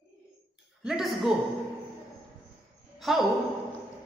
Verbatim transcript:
Let us go. How